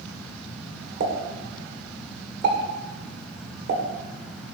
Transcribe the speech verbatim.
(no speech)